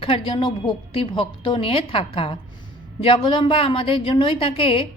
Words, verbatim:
শিক্ষার জন্য ভক্তি ভক্ত নিয়ে থাকা। জগদম্বা আমাদের জন্যই তাকে